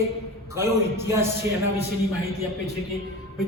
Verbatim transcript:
કયો ઇતિહાસ છે એના વિશેની માહિતી આપે છે કે